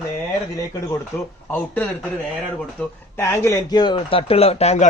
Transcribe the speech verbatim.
നേരെ ഇതിലേക്ക് കൊടുത്തു, ഔട്ട് എടുത്തിട്ട് നേരെ കൊടുത്തു. ടാങ്കിൽ എനിക്ക് തട്ടുള്ള ടാങ്കാണ്.